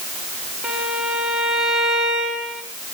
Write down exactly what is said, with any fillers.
(no speech)